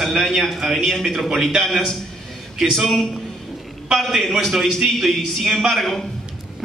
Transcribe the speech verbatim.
Saldaña, avenidas metropolitanas, que son parte de nuestro distrito y sin embargo